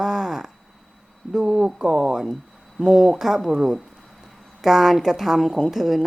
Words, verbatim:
ว่าดูก่อนโมฆะบุรุษการกระทำของเธอ